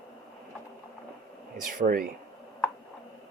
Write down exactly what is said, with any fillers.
He's free.